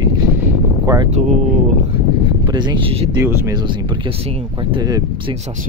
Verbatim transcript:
quarto presente de Deus mesmo, assim, porque assim, o quarto é sensacional.